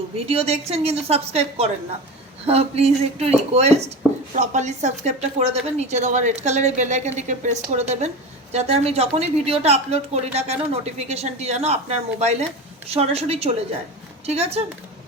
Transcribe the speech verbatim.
Video দেখছেন কিন্তু subscribe করেন না, প্লিজ একটু রিকোয়েস্ট প্রপারলি সাবস্ক্রাইবটা করে দেবেন, নিচে দেওয়া রেড কালারের বেল আইকনটিকে প্রেস করে দেবেন, যাতে আমি যখনই ভিডিওটা আপলোড করি না কেন নোটিফিকেশানটি যেন আপনার মোবাইলে সরাসরি চলে যায়, ঠিক আছে।